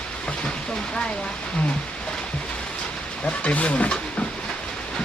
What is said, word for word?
ส่งใกล้วะอืมแป๊บเต็มเลย